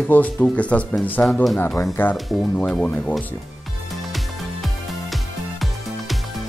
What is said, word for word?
Tú que estás pensando en arrancar un nuevo negocio.